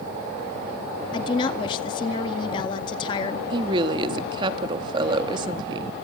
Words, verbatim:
I do not wish the Signorini Bella to tire. He really is a capital fellow, isn't he?